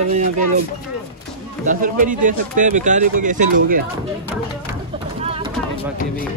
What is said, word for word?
यहाँ पे लोग दस रुपए नहीं दे सकते हैं, बेकारी को कैसे लोग हैं। बाकी भी